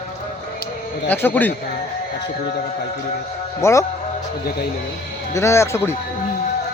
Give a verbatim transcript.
একশো কুড়ি একশো কুড়ি টাকা পাইকারি বড় যেটাই নেবেন যেটা একশো কুড়ি